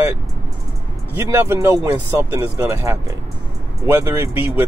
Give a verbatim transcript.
you never know when something is going to happen, whether it be with